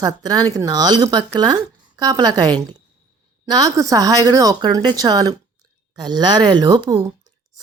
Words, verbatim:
సత్రానికి నాలుగు పక్కల కాపలా కాయండి. నాకు సహాయకుడిగా ఒక్కడుంటే చాలు. తెల్లారేలోపు